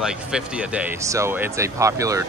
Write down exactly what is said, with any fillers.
like fifty a day, so it's a popular